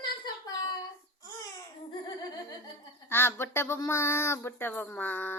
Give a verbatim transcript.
బుట్ట బొమ్మ బుట్ట బొమ్మ